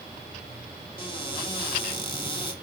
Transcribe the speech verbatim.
(no speech)